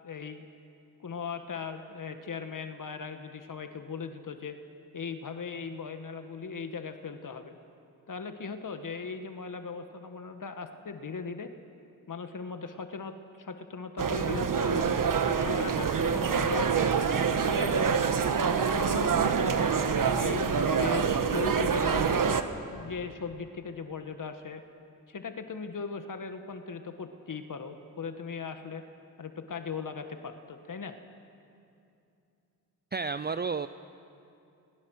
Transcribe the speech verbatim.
এই কোনো একটা এ চেয়ারম্যান বা এরা যদি সবাইকে বলে দিত যে এইভাবে এই ময়লাগুলি এই জায়গায় ফেলতে হবে। তাহলে কি হতো যে এই যে ময়লা ব্যবস্থাপনাটা আস্তে ধীরে, ধীরে মানুষের মধ্যে সচেনত সচেতনতা যে সবজির থেকে যে বর্জ্যটা আসে সেটাকে তুমি জৈব সারে রূপান্তরিত করতেই পারো। করে তুমি আসলে আরেকটু কাজেও লাগাতে পারতো, তাই না? হ্যাঁ, আমারও